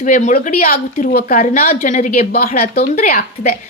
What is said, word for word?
ಸೇತುವೆ ಮುಳುಗಡೆಯಾಗುತ್ತಿರುವ ಕಾರಣ ಜನರಿಗೆ ಬಹಳ ತೊಂದರೆ ಆಗ್ತಿದೆ.